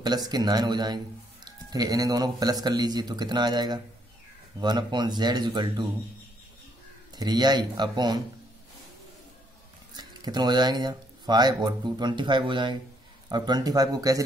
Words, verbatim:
Plus के nine हो जाएंगे। ठीक है, इन्हें दोनों को प्लस कर लीजिए तो कितना आ जाएगा, one upon Z is equal to three I upon कितना हो जाएंगे यहाँ फाइव और टू ट्वेंटी फाइव हो जाएंगे। अब ट्वेंटी फाइव को कैसे